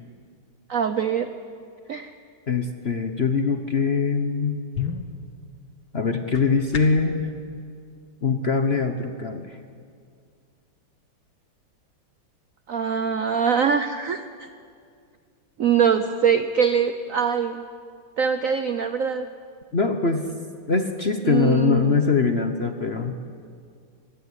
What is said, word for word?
A ver, Este, yo digo que, a ver, ¿qué le dice un cable a otro cable? ah, no sé qué le... Ay, tengo que adivinar, ¿verdad? No, pues es chiste, no, no, no es Mm, adivinanza, pero